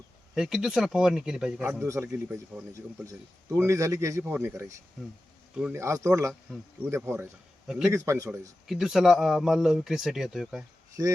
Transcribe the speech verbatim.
हे किती दिवसाला फवारणी केली पाहिजे? आठ दिवसाला केली पाहिजे फवारणीची कंपल्सरी. तोडणी झाली की याची फवारणी करायची. तोडणी आज तोडला उद्या फवारायचा, लगेच पाणी सोडायचं. किती दिवसाला माल विक्रीसाठी येतोय काय?